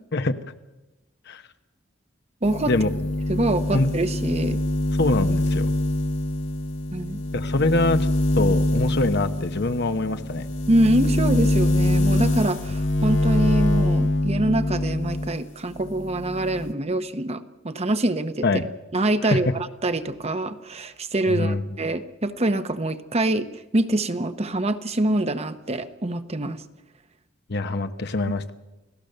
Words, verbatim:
分かってでも、すごい分かってるし、そうなんですよ。うん、いや、それがちょっと面白いなって自分は思いましたね。うん、面白いですよね。もうだから本当にもう家の中で毎回韓国語が流れるのが両親がもう楽しんで見てて、はい。泣いたり笑ったりとかしてるのうん。で、やっぱりなんかもう一回見てしまうとハマってしまうんだなって思ってます。いや、ハマってしまいました。